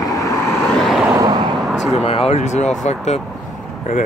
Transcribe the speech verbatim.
It's either my allergies are all fucked up